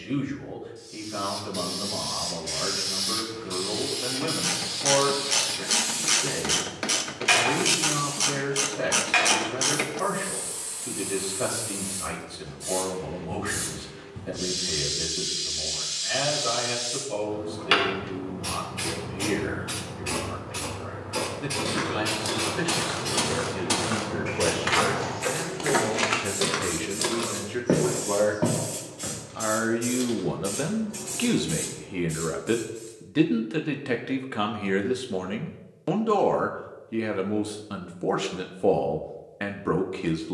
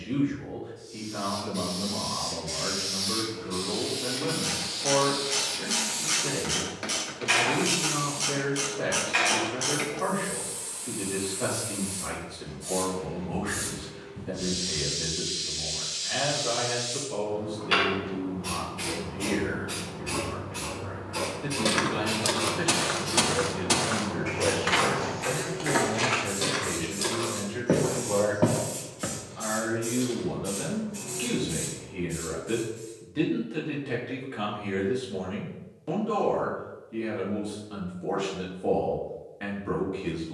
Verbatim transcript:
As usual, he found among the mob a large number of girls and women, for, strange to say, the policemen of their sex were rather partial to the disgusting sights and horrible motions that we pay a visit to the morn. As I had supposed, they do not live here, he remarked to the director. The teacher glanced suspiciously at his younger questioner, and with much hesitation he ventured to inquire, "Are you one of them?" "Excuse me," he interrupted. "Didn't the detective come here this morning?" "On door. He had a most unfortunate fall and broke his